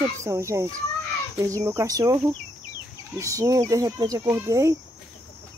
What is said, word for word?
Opção, gente. Perdi meu cachorro, bichinho, de repente acordei.